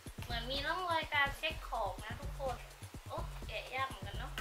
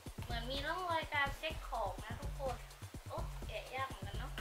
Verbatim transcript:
เหมือนมีร่องรอยการเช็คของนะทุกคนโอ๊ะแกะยากเหมือนกันเนาะ